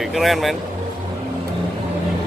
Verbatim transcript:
Keren men.